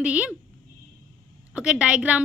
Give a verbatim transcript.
the okay diagram